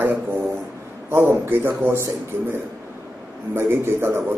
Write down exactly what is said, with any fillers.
一個，啊我唔記得嗰個城叫咩，唔係幾記得啦嗰